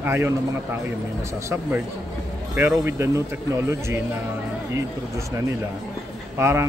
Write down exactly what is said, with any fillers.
Ayaw ng mga tao yung may nasasubmerge. Pero with the new technology na i-introduce na nila, parang